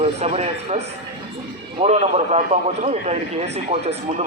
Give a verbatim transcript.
Sabari express మూడో number ప్లాట్ఫామ్కి వచ్చినాం. ఈ ట్రైన్కి ఏసీ కోచెస్ ముందు